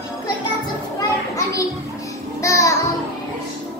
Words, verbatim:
Click that subscribe, I mean, the, um,